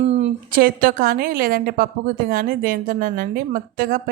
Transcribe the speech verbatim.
చేత్తో కానీ లేదంటే పప్పు గుత్తి కానీ దేనితోనండి మెత్తగా